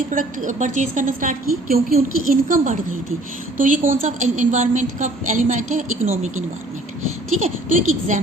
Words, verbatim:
Product purchase करना start की क्योंकि उनकी इनकम बढ़ गई थी। तो ये कौन सा एनवायरनमेंट का एलिमेंट है? Economic environment. ठीक है, तो एक एग्जाम्पल